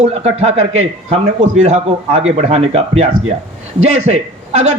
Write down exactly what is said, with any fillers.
इकट्ठा करके हमने उस विधा को आगे बढ़ाने का प्रयास किया। जैसे अगर